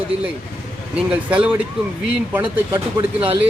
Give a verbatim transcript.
நீங்கள் செலவழிக்கும் வீண் பணத்தை கட்டுப்படுத்தினாலே